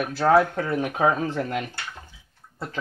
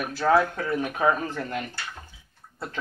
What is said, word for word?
dry, put it in the cartons, and then